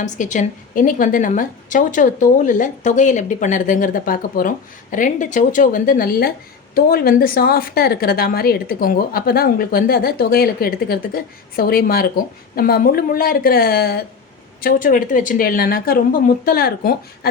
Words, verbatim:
Rams kitchen. இன்றைக்கி வந்து நம்ம சௌச்சௌ தோலில் தொகையில் எப்படி பண்ணுறதுங்கிறத பார்க்க போகிறோம். ரெண்டு சௌச்சௌ வந்து நல்ல தோல் வந்து சாஃப்டாக இருக்கிறதா மாதிரி எடுத்துக்கோங்க. அப்போ தான் உங்களுக்கு வந்து அதை தொகையிலுக்கு எடுத்துக்கிறதுக்கு சௌரியமாக இருக்கும். நம்ம முள்ளு முள்ளாக இருக்கிற சௌச்சௌ எடுத்து வச்சுட்டு எழுனாக்கா ரொம்ப முத்தலாக இருக்கும்.